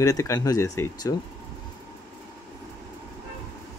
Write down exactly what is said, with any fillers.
మీరైతే కంటిన్యూ చేసేయచ్చు.